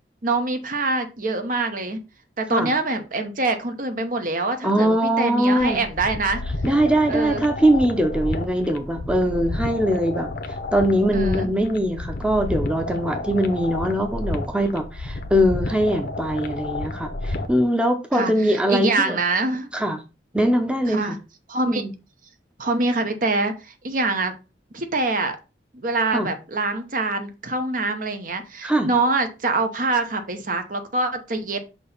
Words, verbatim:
น้องมีผ้าเยอะมากเลยแต่ตอนเนี้ยค่ะแบบแอมแจกคนอื่นไปหมดแล้วอะอ๋ถ้าเกิดว่าพี่แต่อมีเอาให้แอมได้นะได้ได้เออได้ถ้าพี่มีเดี๋ยวเดี๋ยวยังไงเดี๋ยวแบบเออให้เลยแบบตอนนี้มัเออนมันไม่มีค่ะก็เดี๋ยวรอจังหวะที่มันมีเนาะแล้วก็เดี๋ยวค่อยแบบเออให้แอมไปอะไรอย่างเงี้ยค่ะอืมแล้วพอค่ะจะมีอะไรอีกอที่แบบย่างนะค่ะแนะนำได้เลยค่ะค่ะพอมีพอมีค่ะพี่แต่อีกอย่างอ่ะพี่แต่อะเวลาแบบค่ะล้างจานเข้าห้องน้ำอะไรอย่างเงี้ยค่ะน้องอ่ะจะเอาผ้าค่ะไปซักแล้วก็จะเย็บ